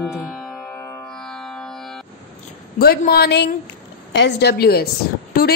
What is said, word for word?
Good morning, S W S. Today